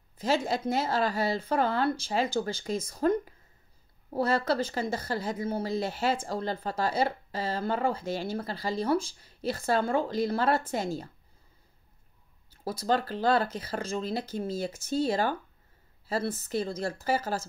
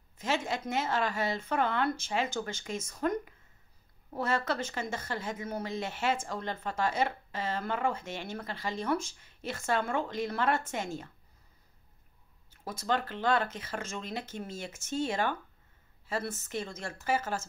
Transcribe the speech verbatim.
في هذه الاثناء راه الفران شعلته باش كيسخن، وهكا باش كندخل هاد المملحات اولا الفطائر مره واحده، يعني ما كنخليهمش يختمروا للمره الثانيه. وتبارك الله راه كيخرجوا لينا كميه كثيره. هاد نص كيلو ديال الدقيق راه